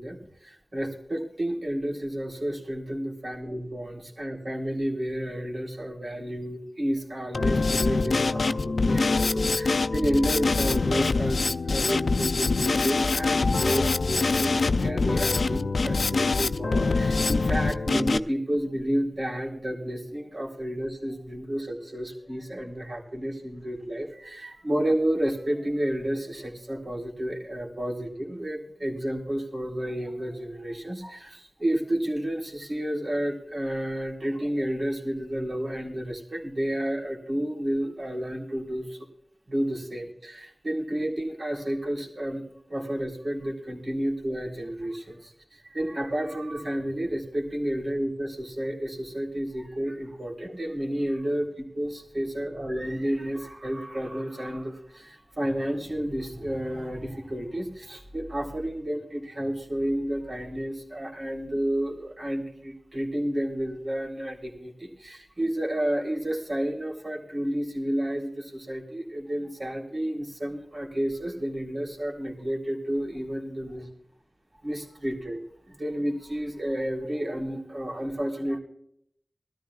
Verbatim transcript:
Yeah. Respecting elders is also strengthen the family bonds, and a family where elders are valued is always create a strong relationship. When elders are raised us uh, with discipline and praise, children carry a deep respect for. In fact, many people believe that the blessing of elders is bring to success, peace, and the happiness in their life. Moreover, respecting the elders sets a positive, uh, positive uh, examples for the younger generations. If the children see us are uh, treating elders with the love and the respect, they are uh, too will uh, learn to do so, do the same. Then creating a cycles um, of a respect that continue through our generations. Then apart from the family, respecting elder in the society, a society is equally important. Then many elder people face a, a loneliness, health problems, and the financial dis, uh, difficulties. Then offering them, it helps showing the kindness uh, and uh, and treating them with the uh, dignity is uh, is a sign of a truly civilized society. Then sadly, in some uh, cases, the elders are neglected to even the mis- mistreated. Then which is uh, every un, uh, unfortunate